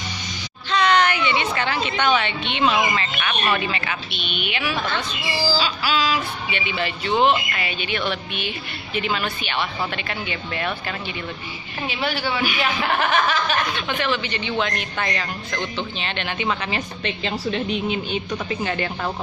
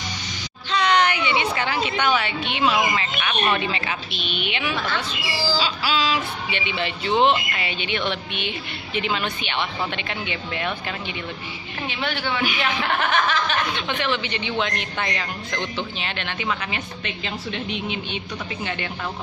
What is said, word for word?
Hai, jadi sekarang kita lagi mau make up, mau di make upin, terus mm -mm, ganti baju, kayak jadi lebih jadi manusia lah. Kalau tadi kan gembel, sekarang jadi lebih kan gembel juga manusia. Maksudnya lebih jadi wanita yang seutuhnya, dan nanti makannya steak yang sudah dingin itu, tapi nggak ada yang tahu.